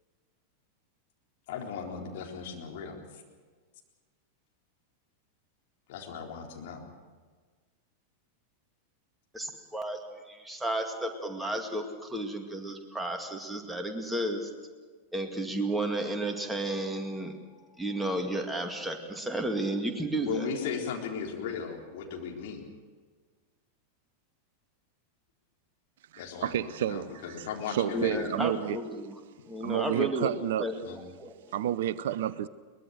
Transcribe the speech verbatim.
I just want to know the definition of real. That's what I wanted to know. This is why you sidestep the logical conclusion because there's processes that exist, and because you want to entertain, you know, your abstract insanity, and you can do when that. When we say something is real, what do we mean? That's all. Okay, so because if I'm watching so, man, I'm over here, you know, I'm over here cutting up. I'm over here cutting up this